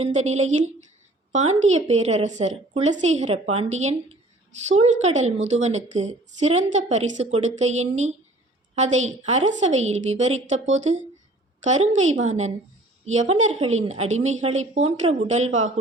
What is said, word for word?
இந்த நிலையில் பாண்டிய பேரரசர் குலசேகர பாண்டியன் சூழ்கடல் முதுவனுக்கு சிறந்த பரிசு கொடுக்க எண்ணி அதை அரசவையில் விவரித்த போது கருங்கைவாணன் யவனர்களின் அடிமைகளைப் போன்ற உடல்வாகு